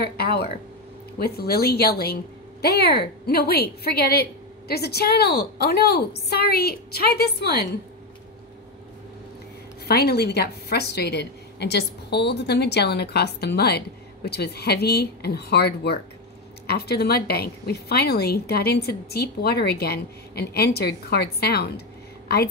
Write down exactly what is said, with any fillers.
hour with Lily yelling, "There! No, wait, forget it. There's a channel. Oh no, sorry, try this one." Finally, we got frustrated and just pulled the Magellan across the mud, which was heavy and hard work. After the mud bank, we finally got into deep water again and entered Card Sound. I'd